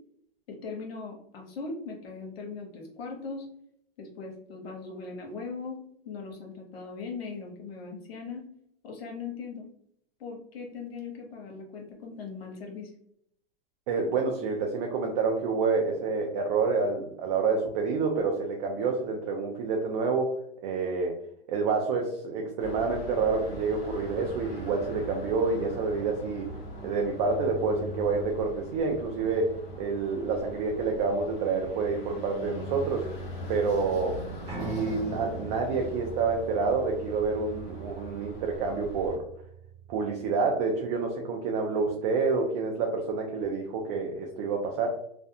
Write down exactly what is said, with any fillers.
El término azul me trae el término tres cuartos, después los vasos huelen a huevo, no los han tratado bien, me dijeron que me veo anciana. O sea, no entiendo. ¿Por qué tendría yo que pagar la cuenta con tan mal servicio? Eh, bueno, señorita, sí me comentaron que hubo ese error al, a la hora de su pedido, pero se le cambió, se le entregó un filete nuevo. Eh, el vaso es extremadamente raro que llegue a ocurrir eso, y igual se le cambió, y esa bebida sí, de mi parte, le puedo decir que va a ir de cortesía. Inclusive el, la sangría que le acabamos de traer puede ir por parte de nosotros, pero sí, na, nadie aquí estaba enterado de que iba a haber un, un intercambio por publicidad. De hecho, yo no sé con quién habló usted o quién es la persona que le dijo que esto iba a pasar.